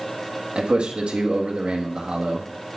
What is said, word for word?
I pushed the two over the rim of the hollow.